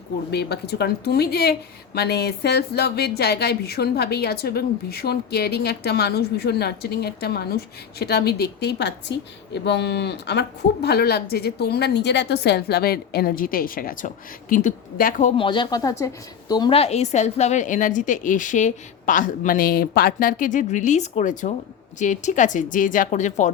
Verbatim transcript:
করবে বা কিছু, কারণ তুমি যে মানে সেলফ লাভের জায়গায় ভীষণভাবেই আছো এবং ভীষণ কেয়ারিং একটা মানুষ, ভীষণ নার্চারিং একটা মানুষ, সেটা আমি দেখতেই পাচ্ছি। এবং আমার খুব ভালো লাগছে যে তোমরা নিজেরা এত সেলফ লাভের এনার্জিতে এসে গেছো। কিন্তু দেখো মজার কথা হচ্ছে তোমরা এই সেলফ লাভের এনার্জিতে এসে মানে পার্টনারকে যে রিলিজ করেছো, যে ঠিক আছে যে যা করেছে ফর